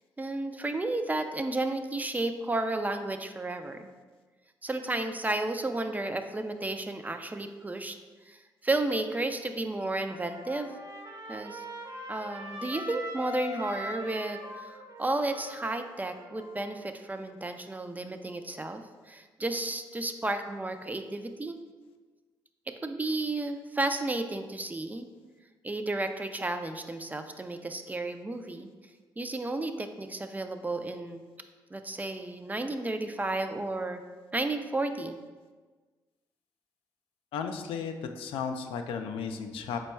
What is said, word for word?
And for me, that ingenuity shaped horror language forever. Sometimes I also wonder if limitation actually pushed filmmakers to be more inventive. Because, um, do you think modern horror, with all its high tech, would benefit from intentional limiting itself just to spark more creativity? It would be fascinating to see a director challenge themselves to make a scary movie using only techniques available in, let's say, nineteen thirty-five or nineteen forty. Honestly, that sounds like an amazing challenge.